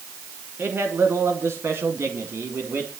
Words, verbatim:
It had little of the special dignity with which